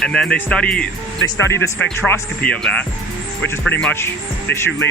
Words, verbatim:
And then they study they study the spectroscopy of that, which is pretty much they shoot lasers